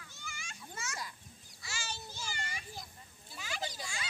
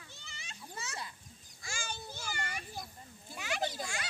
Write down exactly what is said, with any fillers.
அம்மா